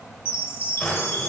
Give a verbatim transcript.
(no speech)